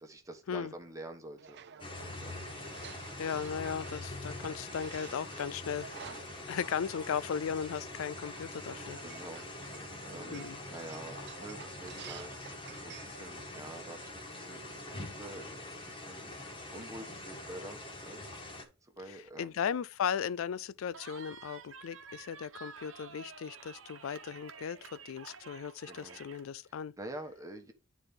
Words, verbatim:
dass ich das Hm. langsam lernen sollte. Ja, na ja, das da kannst du dein Geld auch ganz schnell ganz und gar verlieren und hast keinen Computer dafür. Genau. Ähm, Mhm. na ja, ne, deswegen halt so 'n bisschen, ja, da hab ich mich bisschen, ne, bisschen unwohl gefühlt bei dann, ne? So bei, In ähm deinem Fall, in deiner Situation im Augenblick ist ja der Computer wichtig, dass du weiterhin Geld verdienst. So hört sich das genau. zumindest an. Na ja, äh, j